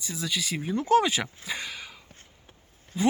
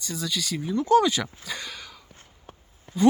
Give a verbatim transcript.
за часів Януковича.